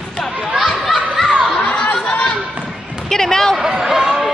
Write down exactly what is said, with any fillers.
Get it, Mel.